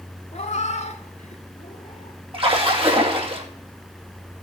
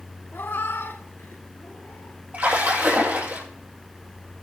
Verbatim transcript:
(no speech)